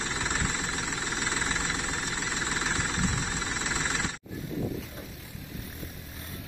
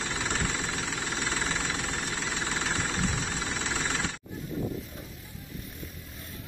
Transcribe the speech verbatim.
(no speech)